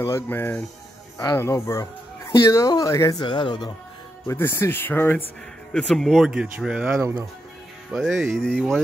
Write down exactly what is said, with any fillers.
Look, man, I don't know, bro. You know, like I said, I don't know. With this insurance, it's a mortgage, man. I don't know. But hey, you want